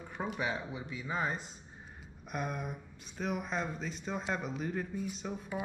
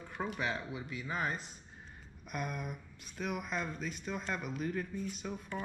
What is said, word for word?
Crobat would be nice. Uh, still have they still have eluded me so far.